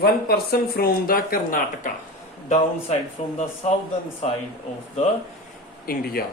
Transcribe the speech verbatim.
One person from the Karnataka, downside, from the southern side of the India.